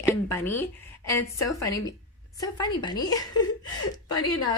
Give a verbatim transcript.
and Bunny, and it's so funny, so funny, Bunny, funny enough,